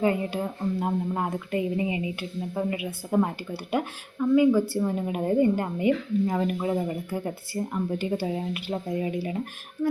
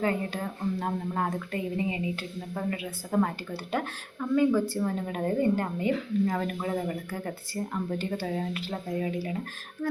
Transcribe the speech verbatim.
കഴിഞ്ഞിട്ട് നമ്മൾ ആദ്യത്തെ ഈവനിങ് എണീറ്റിരുന്നു. അപ്പോൾ അവൻ്റെ ഡ്രസ്സൊക്കെ മാറ്റി കൊടുത്തിട്ട് അമ്മയും കൊച്ചുമോനും കൂടെ, അതായത് എൻ്റെ അമ്മയും അവനും കൂടെ വിളക്ക് കത്തിച്ച് അമ്പലത്തിലേക്ക് തൊഴാൻ വേണ്ടിയിട്ടുള്ള പരിപാടിയിലാണ്.